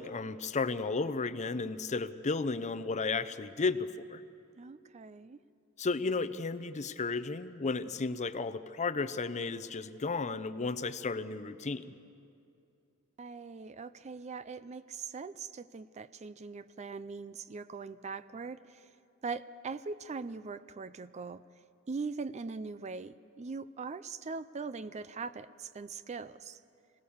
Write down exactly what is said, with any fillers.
I'm starting all over again instead of building on what I actually did before. Okay. So, you know, it can be discouraging when it seems like all the progress I made is just gone once I start a new routine. Hey, okay, yeah, it makes sense to think that changing your plan means you're going backward, but every time you work toward your goal, even in a new way, you are still building good habits and skills.